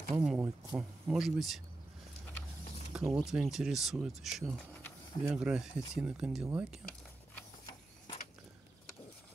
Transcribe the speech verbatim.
помойку. Может быть, кого-то интересует еще биография Тины Канделаки.